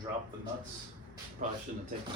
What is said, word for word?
Drop the nuts. Probably shouldn't have taken